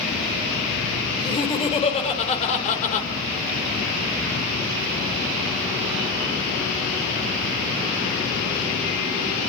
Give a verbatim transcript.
(no speech)